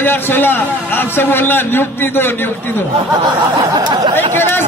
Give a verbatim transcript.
दो हजार सोलह आपसे बोलना नियुक्ति दो नियुक्ति दो।